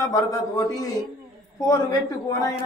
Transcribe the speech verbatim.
భర్త తోటి పోరు పెట్టుకోనైనా